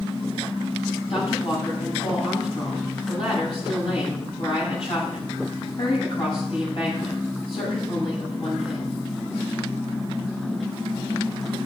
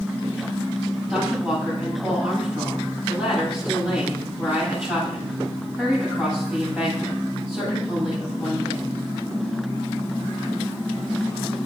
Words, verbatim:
Doctor Walker and Cole Armstrong, the latter still laying where I had shot him, hurried across the embankment, certain only of one thing.